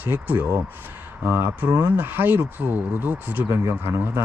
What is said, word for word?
했고요. 어, 앞으로는 하이루프로도 구조 변경 가능하다.